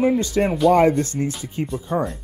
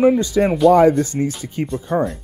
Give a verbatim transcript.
I don't understand why this needs to keep occurring.